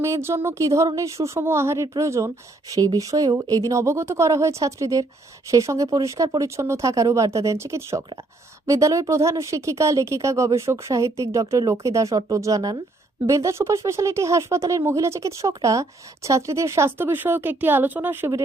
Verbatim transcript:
মেয়ের জন্য কী ধরনের সুষম আহারের প্রয়োজন সেই বিষয়েও এই দিন অবগত করা হয় ছাত্রীদের। সেই সঙ্গে পরিষ্কার পরিচ্ছন্ন থাকারও বার্তা দেন চিকিৎসকরা। বিদ্যালয়ের প্রধান শিক্ষিকা, লেখিকা, গবেষক, সাহিত্যিক ডক্টর লক্ষ্মী দাস অট্ট জানান, বেলদা সুপার স্পেশালিটি হাসপাতালের মহিলা চিকিৎসকরা ছাত্রীদের স্বাস্থ্য বিষয়ক একটি আলোচনা শিবিরে